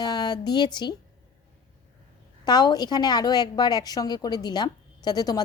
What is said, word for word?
দিয়েছি, তাও এখানে আরও একবার একসঙ্গে করে দিলাম যাতে তোমাদের